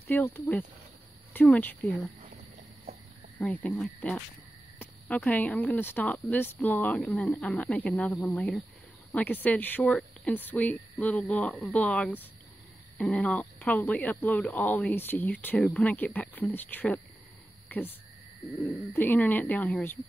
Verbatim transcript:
filled with too much fear or anything like that. Okay, I'm going to stop this vlog, and then I might make another one later. Like I said, short and sweet little vlogs, and then I'll probably upload all these to YouTube when I get back from this trip, because the internet down here is